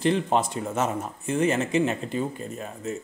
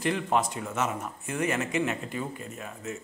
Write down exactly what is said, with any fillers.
Still பாசிட்டிவில் தான் run ஆகும். இது எனக்கு நெகட்டிவ் கிடையாது.